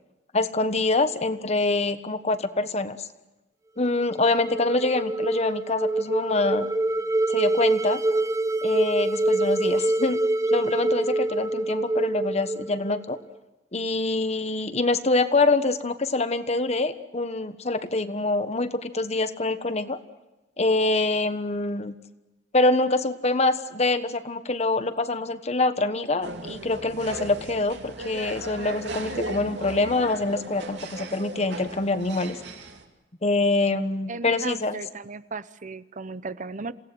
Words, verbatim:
a escondidas entre como cuatro personas. Mm, obviamente cuando lo llegué a mi, lo llevé a mi casa, pues mi mamá se dio cuenta eh, después de unos días. Lo, lo mantuve en secreto durante un tiempo, pero luego ya, ya lo notó. Y, y no estuve de acuerdo, entonces como que solamente duré un, solo que te digo, como muy poquitos días con el conejo. Em, pero nunca supe más de él, o sea, como que lo, lo pasamos entre la otra amiga y creo que alguna se lo quedó porque eso luego se convirtió como en un problema, además en la escuela tampoco se permitía intercambiar animales. Em, En mi pero sí, hamster ¿sabes? también fue así, como intercambiándome.